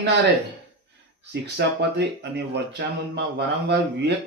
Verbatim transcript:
કિનારે શિક્ષાપદ્ધતિ અને વર્તણૂકમાં વારંવાર વિવેક